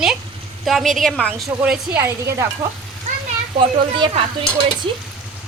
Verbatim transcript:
অনেক। তো আমি এদিকে মাংস করেছি আর এদিকে দেখো পটল দিয়ে পাতুরি করেছি।